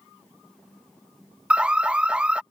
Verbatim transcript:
(no speech)